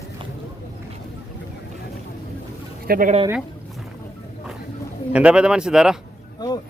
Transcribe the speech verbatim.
ఎంత పెద్ద మనిషి ధర